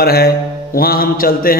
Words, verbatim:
है, वहाँ हम चलते हैं।